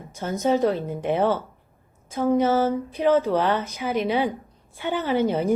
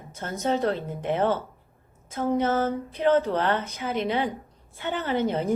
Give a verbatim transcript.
전설도 있는데요. 청년 피러드와 샤리는 사랑하는 연인